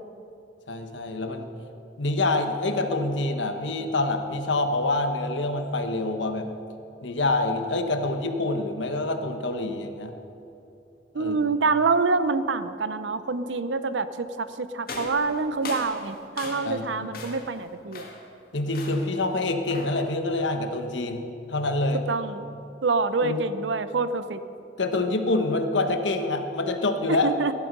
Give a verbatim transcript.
ใช่ๆแล้วมันนิยายเอ๊ยการ์ตูนจีนอะพี่ตอนหลังพี่ชอบเพราะว่าเนื้อเรื่องมันไปเร็วกว่าแบบนิยายเอ๊ยการ์ตูนญี่ปุ่นหรือไม่ก็การ์ตูนเกาหลีอย่างเงี้ยอืมเออการเล่าเรื่องมันต่างกันนะเนาะคนจีนก็จะแบบชึบชับชึบชับเพราะว่าเรื่องเขายาวไงถ้าเล่าช้าๆใช่มันก็ไม่ไปไหนสักทีจริงๆคือพี่ชอบพระเอกเก่งนั่นแหละพี่ก็เลยอ่านการ์ตูนจีนเท่านั้นเลยถูกต้องหล่อด้วยอืมเก่งด้วยโคตรเพอร์เฟกต์การ์ตูนญี่ปุ่นมันกว่าจะเก่งอะมันจะจบอยู่แล้ว